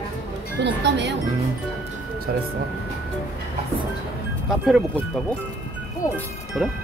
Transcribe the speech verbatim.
돈 없다며요. 음, 잘했어. 카페를 먹고 싶다고? 어. 그래?